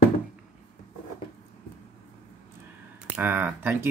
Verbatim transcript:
Uh, thank you.